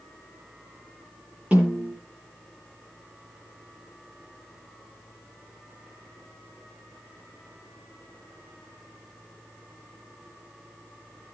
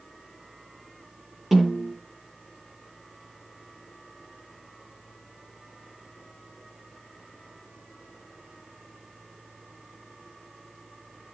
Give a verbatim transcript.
(no speech)